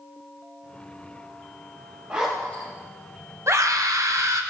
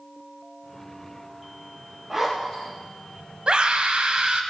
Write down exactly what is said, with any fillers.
(no speech)